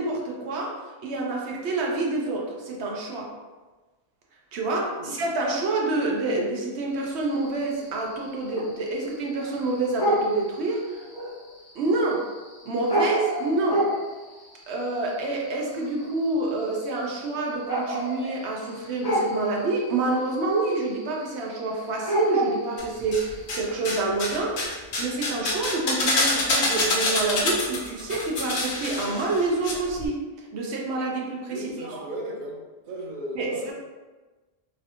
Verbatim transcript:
n'importe quoi et en affecter la vie des autres. C'est un choix. Tu vois, c'est un choix de, de, de si tu es une personne mauvaise à t'autodétruire. Est-ce que tu es une personne mauvaise à t'autodétruire? Non. Mauvaise? Non. Euh, Est-ce que du coup, euh, c'est un choix de continuer à souffrir de cette maladie? Malheureusement, oui. Je ne dis pas que c'est un choix facile, je ne dis pas que c'est quelque chose d'anodin, mais c'est un choix de continuer à souffrir de cette maladie si tu sais que tu peux affecter à mal les autres aussi, de cette maladie plus précisément. Mais